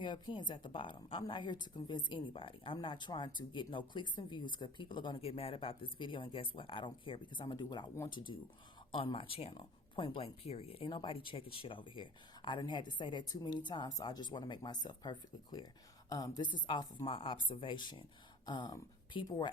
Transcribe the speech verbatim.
Your opinions at the bottom. I'm not here to convince anybody. I'm not trying to get no clicks and views, because people are going to get mad about this video, and guess what? I don't care, because I'm going to do what I want to do on my channel. Point blank, period. Ain't nobody checking shit over here. I didn't have to say that too many times, so I just want to make myself perfectly clear. Um, this is off of my observation. Um, people were